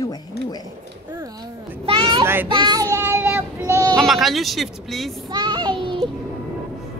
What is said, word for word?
Anyway, anyway. Bye, like this. Bye, Mama, can you shift, please? Bye.